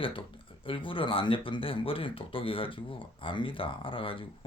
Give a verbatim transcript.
똑, 얼굴은 안 예쁜데 머리는 똑똑해가지고 압니다. 알아가지고